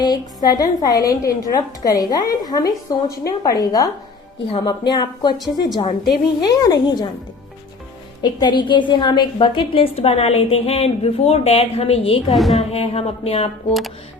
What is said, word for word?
एक sudden silent interrupt करेगा and हमें सोचना पड़ेगा कि हम अपने आप को अच्छे से जानते भी हैं या नहीं जानते। एक तरीके से हम एक बकेट लिस्ट बना लेते हैं एंड बिफोर डेथ हमें ये करना है, हम अपने आप को